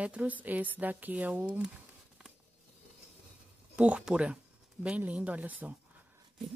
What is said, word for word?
metros. Esse daqui é o púrpura. Bem lindo, olha só.